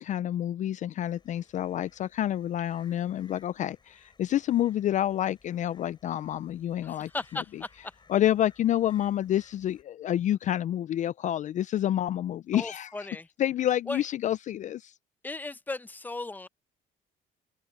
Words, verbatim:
kind of movies and kind of things that I like. So I kind of rely on them and be like, okay, is this a movie that I'll like? And they'll be like, no, mama, you ain't gonna like this movie. Or they'll be like, you know what, mama, this is a, a you kind of movie. They'll call it. This is a mama movie. Oh, funny. They'd be like, you What should go see this. it, it's been so long